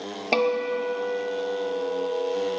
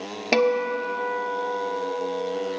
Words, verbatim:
(no speech)